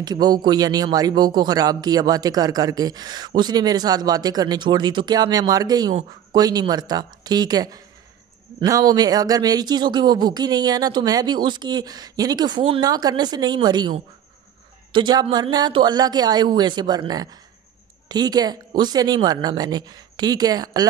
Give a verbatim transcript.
कि बहू को यानी हमारी बहू को ख़राब किया बातें कर करके, उसने मेरे साथ बातें करने छोड़ दी, तो क्या मैं मर गई हूँ? कोई नहीं मरता, ठीक है ना। वो मैं अगर मेरी चीज़ों की वो भूखी नहीं है ना, तो मैं भी उसकी यानी कि फ़ोन ना करने से नहीं मरी हूँ। तो जब मरना है तो अल्लाह के आए हुए से मरना है, ठीक है, उससे नहीं मरना मैंने, ठीक है। अल्लाह